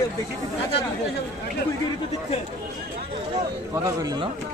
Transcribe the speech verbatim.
কথা কইল না